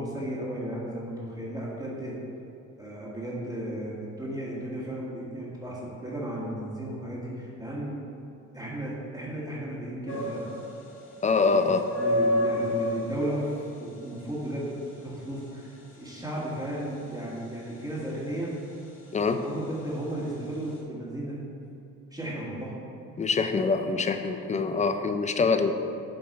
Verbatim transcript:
سيء أوي يعني زي ما كنت متخيل. لا بجد، آه، بجد الدنيا الدنيا فعلا الدنيا بتبقى أحسن بعيدا عن البنزين والحاجات دي. يعني احنا احنا احنا محتاجين جدا اه اه اه ال- ال- الدولة المفروض بجد تحط فلوس. الشعب فعلا يعني يعني في ناس أغنياء اه هم بجد هم اللي يستفادوا من البنزين ده، مش احنا والله. مش احنا، لا مش احنا احنا اه احنا بنشتغل